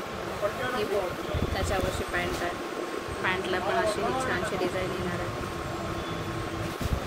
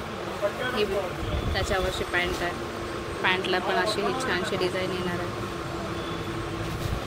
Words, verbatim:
ही त्याच्यावरची pant आहे. पॅन्टला पण अशी ही छानशी डिझाईन येणार आहे.